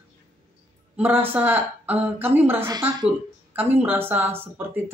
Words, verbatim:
merasa uh, kami merasa takut, kami merasa seperti